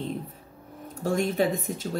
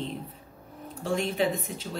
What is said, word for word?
Believe that the situation